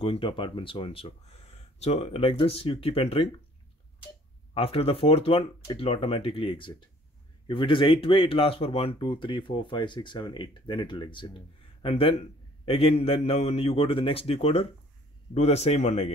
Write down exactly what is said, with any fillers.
going to apartment so and so. So like this you keep entering. After the fourth one, it will automatically exit. If it is eight way, it will ask for one, two, three, four, five, six, seven, eight. Then it will exit. Mm. And then again, then now when you go to the next decoder, do the same one again.